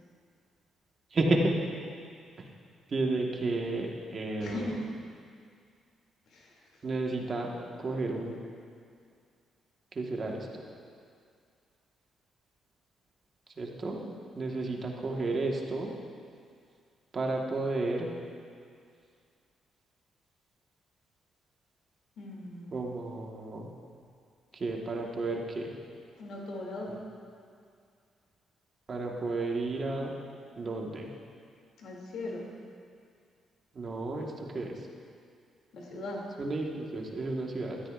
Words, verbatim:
Tiene que em, necesita coger un, ¿qué será esto? ¿Cierto? Necesita coger esto para poder mm. como que para poder qué. Un autovolador. Para poder ir a ¿dónde? Al cielo. No, ¿esto qué es? La ciudad. Son edificios, es una ciudad.